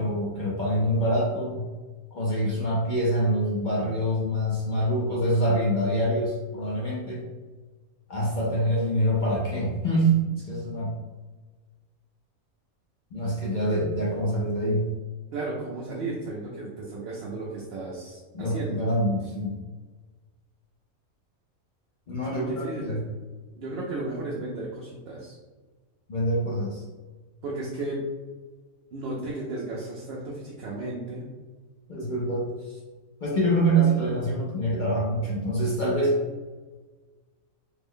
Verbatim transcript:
o que lo paguen muy barato, conseguirse una pieza en los barrios más malucos de esos arriendadiarios, probablemente, hasta tener el dinero para qué. Es que eso es una... No, es que ya, de, ya cómo salir de ahí. Claro, ¿cómo salir sabiendo que te estás gastando lo que estás Lo que estoy haciendo? ganando, sí. No, yo Yo creo que, difícil. yo creo que lo mejor es vender cositas, vender cosas. porque es que no te desgastas tanto físicamente. Es verdad. Pues que yo creo que en una situación así uno tendría que trabajar mucho. Entonces, tal vez